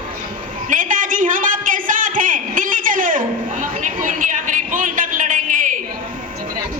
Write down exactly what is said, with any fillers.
नेताजी हम आपके साथ हैं, दिल्ली चलो। हम अपने खून की आखिरी बूंद तक लड़ेंगे।